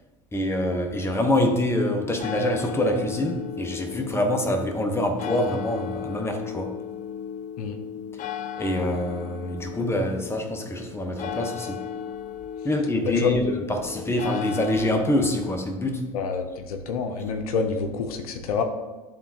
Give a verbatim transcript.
Et, euh, et j'ai vraiment aidé euh, aux tâches ménagères et surtout à la cuisine. Et j'ai vu que vraiment ça avait enlevé un poids vraiment à ma mère, tu vois. Mm. Et, euh, et du coup, bah, ça, je pense que c'est quelque chose qu'on va mettre en place aussi. Même aider, de participer, enfin les alléger un peu aussi, quoi, c'est le but. Voilà, exactement. Et même, tu vois, niveau courses, et cetera.